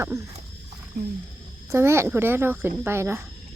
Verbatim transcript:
จะแม่นผู้ได้เราขึ้นไปละ